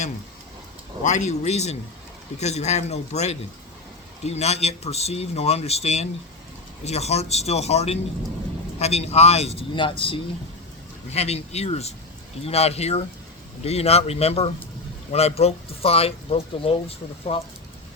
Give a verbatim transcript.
Why do you reason? Because you have no bread. Do you not yet perceive nor understand? Is your heart still hardened? Having eyes, do you not see? And having ears, do you not hear? And do you not remember when I broke the five, broke the loaves for the